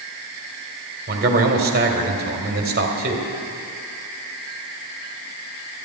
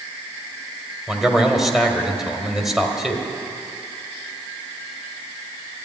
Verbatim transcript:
Montgomery almost staggered into him and then stopped too.